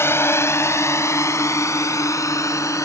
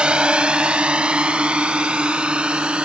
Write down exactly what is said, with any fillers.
(no speech)